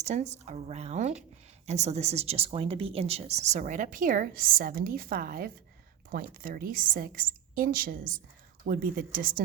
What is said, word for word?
distance around, and so this is just going to be inches. So right up here, seventy-five point three six inches would be the distance